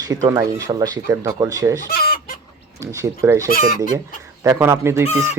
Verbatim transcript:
শীতও নাই, ইনশাল্লাহ শীতের ধকল শেষ, শীত প্রায় শেষের দিকে। তো এখন আপনি দুই পিস